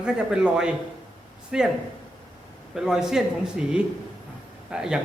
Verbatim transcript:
ก็จะเป็นรอยเสี้ยนเป็นรอยเสี้ยนของสีอย่าง